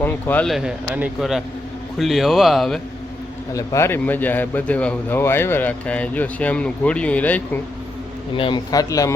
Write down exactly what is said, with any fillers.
પંખો હાલે છે આની કોરા ખુલ્લી હવા આવે એટલે ભારી મજા આવે. બધે હવા આવ્યા રાખે. જો શ્યામનું ઘોડિયું રાખ્યું એને આમ ખાટલામાં